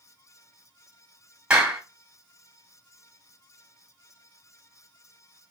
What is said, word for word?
(no speech)